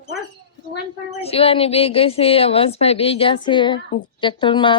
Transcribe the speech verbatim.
શિવાની બે ગઈ છે, વંશભાઈ બે ગયા છે ટ્રેક્ટર માં.